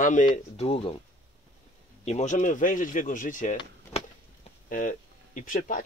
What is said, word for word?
mamy długą i możemy wejrzeć w jego życie i przypatrzeć